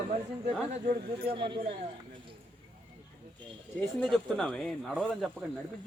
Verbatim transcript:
చేసిందే చెప్తున్నామే, నడవదని చెప్పకండి, నడిపించి